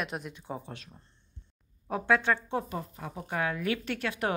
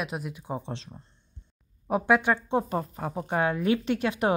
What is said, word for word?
για το δυτικό κόσμο. Ο Πέτρα Κόποφ αποκαλύπτει και αυτό